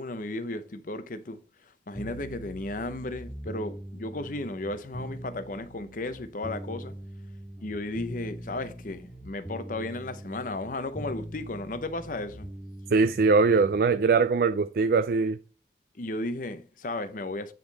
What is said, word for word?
una, mi viejo, yo estoy peor que tú. Imagínate que tenía hambre, pero yo cocino, yo a veces me hago mis patacones con queso y toda la cosa. Y hoy dije, ¿sabes qué? Me he portado bien en la semana, vamos a no como el gustico, ¿no? ¿No te pasa eso? Sí, sí, obvio. Uno se quiere dar como el gustico así. Y yo dije, ¿sabes? Me voy a